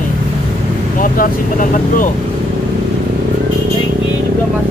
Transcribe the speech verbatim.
motor simpenan bro. Tanki juga masih